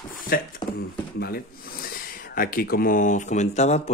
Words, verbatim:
Z, ¿vale? Aquí, como os comentaba, pues